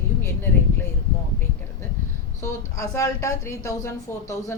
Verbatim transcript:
என்ன ரேட்டில் இருக்கும் அப்படிங்கிறது. ஸோ அசால்ட்டாக த்ரீ தௌசண்ட் ஃபோர் தௌசண்ட்